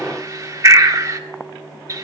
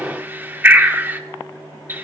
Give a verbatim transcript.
(no speech)